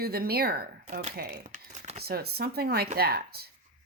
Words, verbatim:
through the mirror. Okay, so it's something like that.